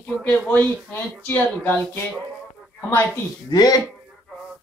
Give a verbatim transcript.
क्योंकि वही हैं चेयर निकाल के हमायती जी।